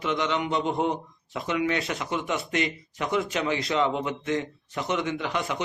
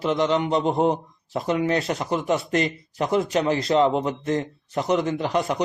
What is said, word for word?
त्रदरं बभुः सकुर्न्मेष सकुर्तस्ति सकुर्च महिषो अभवत् सकुर्दिन्द्रः सकुर्